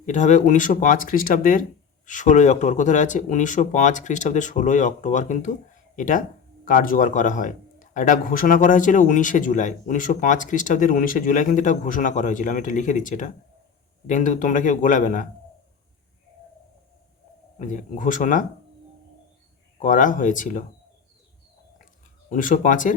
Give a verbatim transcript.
এটা হবে উনিশশো পাঁচ খ্রিস্টাব্দের ষোলোই অক্টোবর। কোথায় আছে? উনিশশো পাঁচ খ্রিস্টাব্দের ষোলোই অক্টোবর কিন্তু এটা কার্যকর করা হয়। আর এটা ঘোষণা করা হয়েছিল উনিশে জুলাই। উনিশশো পাঁচ খ্রিস্টাব্দের উনিশে জুলাই কিন্তু এটা ঘোষণা করা হয়েছিল। আমি এটা লিখে দিচ্ছি, এটা এটা কিন্তু তোমরা কেউ গোলাবে না, যে ঘোষণা করা হয়েছিল উনিশশো পাঁচের